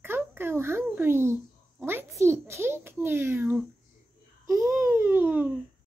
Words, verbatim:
Coco hungry. Let's eat cake now. Mmm.